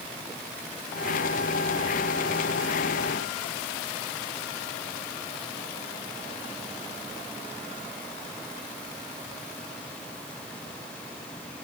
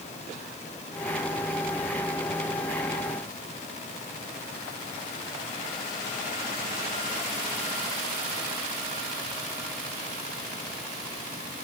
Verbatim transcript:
(no speech)